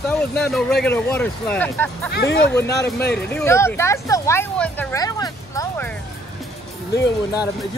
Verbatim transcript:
That was not no regular water slide. Leo would not have made it. Leo no, been... that's the white one. The red one's slower. Leo would not have made it.